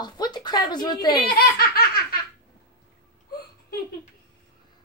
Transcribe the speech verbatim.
What the crap is with this?